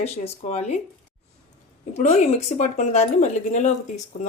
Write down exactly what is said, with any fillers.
Paste చేసుకోవాలి. ఇప్పుడు ఈ మిక్సీ పట్టుకున్న దాన్ని మళ్ళీ గిన్నెలోకి తీసుకుందాం.